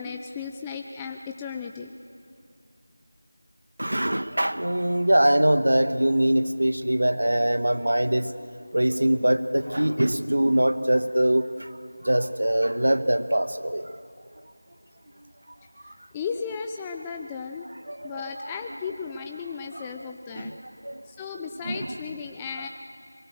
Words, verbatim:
minutes feels like an eternity. Mm, yeah, I know that you mean, especially when uh, my mind is racing. But the key is to not just the just uh, let them pass away. Easier said than done, but I'll keep reminding myself of that. So, besides reading and